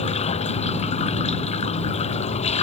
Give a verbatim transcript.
(no speech)